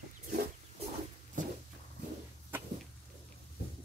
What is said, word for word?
(no speech)